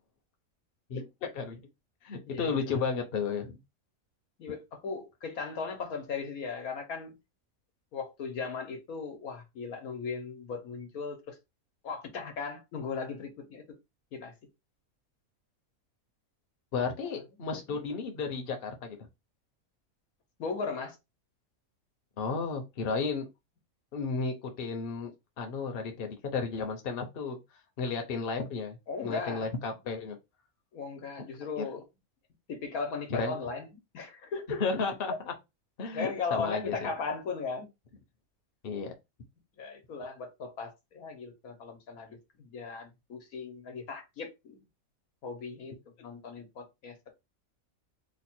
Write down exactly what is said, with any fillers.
Iya kali. Itu Iya, lucu iya. banget tuh. Iya, aku kecantolnya pas habis series dia karena kan waktu zaman itu wah gila nungguin buat muncul terus wah pecah kan nunggu lagi berikutnya itu gila sih. Berarti Mas Dodi ini dari Jakarta gitu. Bogor mas. Oh, kirain ngikutin anu Raditya Dika dari zaman stand up tuh ngeliatin live-nya, Oh ngeliatin enggak, live cafe. oh enggak justru Kira, tipikal penikmat kirain online. Ya kan kalau sama online aja bisa sih. kapanpun kan. Iya. Ya itulah buat lepas ya gitu kalau misalnya habis kerja, habis pusing, lagi sakit, hobinya itu nontonin podcast.